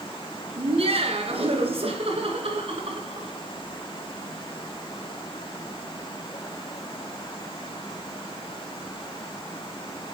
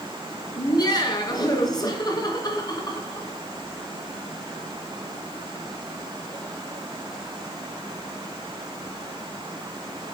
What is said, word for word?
Nie!